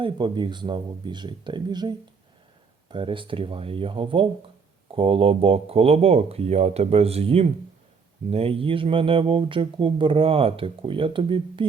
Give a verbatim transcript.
Та й побіг знову, біжить та й біжить. Перестріває його вовк. Колобок, колобок, я тебе з'їм. Не їж мене, вовчику, братику, я тобі пі.